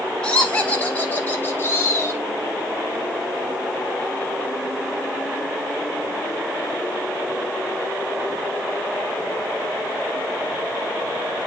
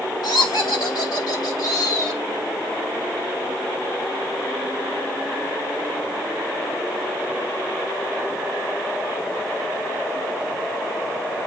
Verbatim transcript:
(no speech)